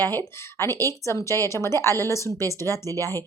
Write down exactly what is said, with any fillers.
आहेत आणि एक चमचा याच्यामध्ये आलं लसूण पेस्ट घातलेली आहे।